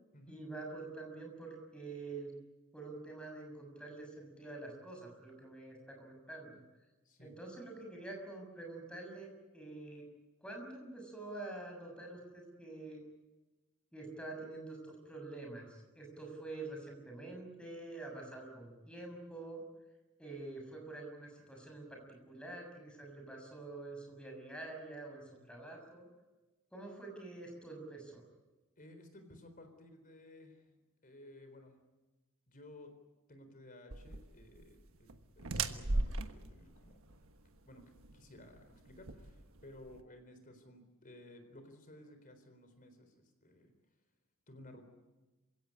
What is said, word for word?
Y va por también porque, por un tema de encontrarle sentido a las cosas, por lo que me está comentando. Sí. Entonces lo que quería con preguntarle, eh, ¿cuándo empezó a notar usted que, que estaba teniendo estos problemas? ¿Esto fue recientemente? ¿Ha pasado algún tiempo? Eh, ¿fue por alguna situación en particular que quizás le pasó en su vida diaria o en su trabajo? ¿Cómo fue que esto empezó? Eh, esto empezó a partir de, eh, bueno, yo tengo T D A H, eh, el, el problema eh, como, bueno, que quisiera explicar, pero en este asunto, eh, lo que sucede es de que hace unos meses este, tuve una ruptura